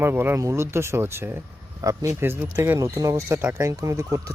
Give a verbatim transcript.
আমার বলার মূল উদ্দেশ্য হচ্ছে আপনি ফেসবুক থেকে নতুন অবস্থায় টাকা ইনকাম যদি করতে